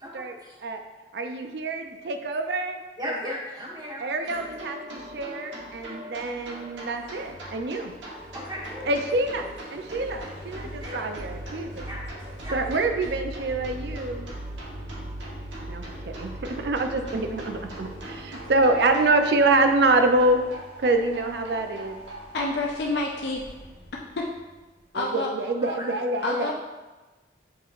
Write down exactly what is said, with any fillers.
Start, uh, are you here to take over? Yep, yep, I'm here. Ariel just has to share, and then that's it. And you. Okay. And Sheila. And Sheila. Sheila just got here. Jesus. So where have you been, Sheila? You. No, I'm kidding. I'll just leave it alone. So I don't know if Sheila has an audible, because you know how that is. I'm brushing my teeth. I'll go. I'll go.